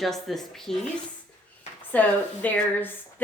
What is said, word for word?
just this piece. So there's